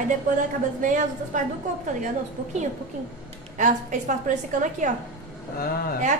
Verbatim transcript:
Aí depois da cabeça vem as outras partes do corpo, tá ligado? Aos pouquinho, pouquinho. Elas, esse espaço por secando aqui, ó. Ah. É